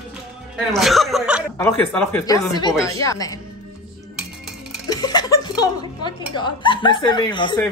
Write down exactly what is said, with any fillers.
Anyway, anyway, anyway. Allora, allora, spesa mi poveri. Ja, ne. Oh my fucking god. Ne sei vino, sei